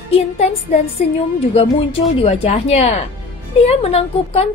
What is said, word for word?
Intens dan senyum juga muncul di wajahnya. Dia menangkupkan